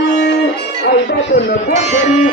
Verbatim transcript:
I bet in the